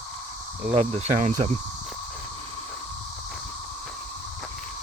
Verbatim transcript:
I love the sounds of them.